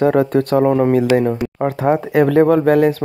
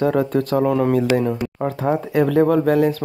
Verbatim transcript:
तर त्यो चलाउन मिल्दैन। अर्थात् अवेलेबल ब्यालेन्स